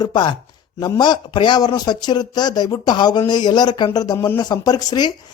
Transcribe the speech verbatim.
ನೋಡ್ರಪ್ಪ, ನಮ್ಮ ಪರ್ಯಾವರಣ ಸ್ವಚ್ಛ ಇರುತ್ತೆ. ದಯವಿಟ್ಟು ಹಾವುಗಳನ್ನ ಎಲ್ಲರ ಕಂಡ್ರೆ ನಮ್ಮನ್ನು ಸಂಪರ್ಕಿಸ್ರಿ.